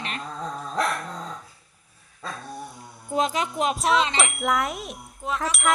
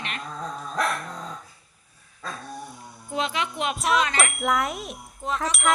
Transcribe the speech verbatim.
นะกลัวก็กลัวพ่อนะกดไลค์ถ้าใช่